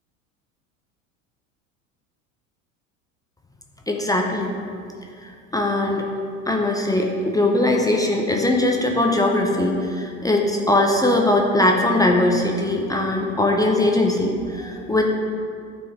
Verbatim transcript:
Exactly. And I must say, globalization isn't just about geography, it's also about platform diversity and audience agency. With